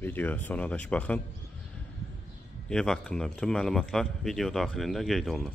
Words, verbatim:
Video sonadək baxın. Ev haqqında bütün məlumatlar video daxilində qeyd olunub.